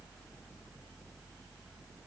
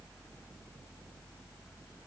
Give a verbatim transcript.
(no speech)